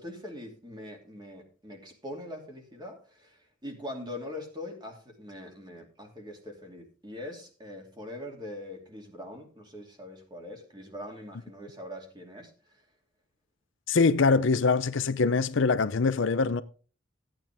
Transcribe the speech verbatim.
estoy feliz, me, me, me expone la felicidad, y cuando no lo estoy, hace, me, me hace que esté feliz. Y es eh, Forever de Chris Brown, no sé si sabéis cuál es. Chris Brown, imagino que sabrás quién es. Sí, claro, Chris Brown sé que sé quién es, pero la canción de Forever no.